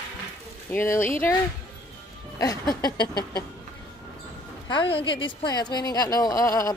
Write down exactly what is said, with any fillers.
You're the leader? How are we gonna get these plants? We ain't got no uh